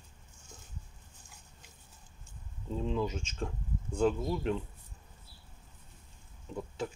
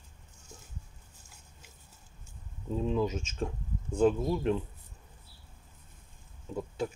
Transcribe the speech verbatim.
Немножечко заглубим. Вот так.